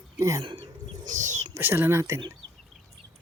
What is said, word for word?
Ayan. Pasyalan natin.